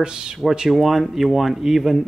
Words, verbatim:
What you want, you want even